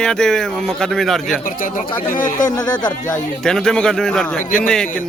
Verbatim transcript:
ਤੇ ਮੁਕੱਦਮੇ ਦਰਜ ਆ? ਤਿੰਨ ਦੇ ਦਰਜ ਆ ਜੀ। ਤਿੰਨ ਤੇ ਮੁਕੱਦਮੇ ਦਰਜ ਆ? ਕਿੰਨੇ ਕਿੰਨੇ